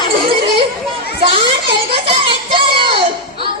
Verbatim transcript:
Sir Telugu sir వచ్చారు.